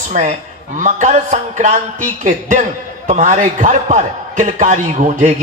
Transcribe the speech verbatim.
इसमें मकर संक्रांति के दिन तुम्हारे घर पर किलकारी गूंजेगी।